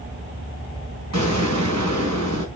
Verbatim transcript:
(no speech)